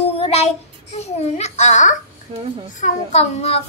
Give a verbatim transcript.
Vô đây thấy nó ở không còn